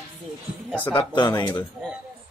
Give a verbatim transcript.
Tá se adaptando ainda.